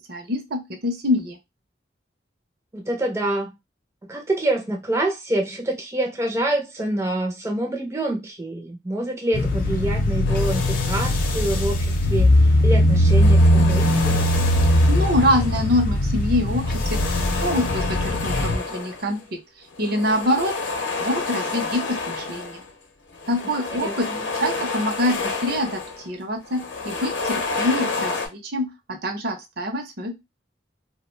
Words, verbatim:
специалистов к этой семье. Вот это да. А как такие разногласия все-таки отражаются на самом ребенке? Может ли это повлиять на его интеграцию в обществе или отношения к родителям? Ну, разные нормы в семье и обществе могут вызвать у ребенка внутренний конфликт или наоборот могут развить гибкость мышления. Такой опыт часто помогает быстрее адаптироваться и быть терпимым к различиям, а также отстаивать свою